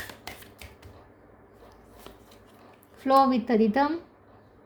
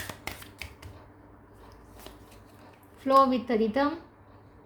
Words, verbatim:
Flow with the rhythm.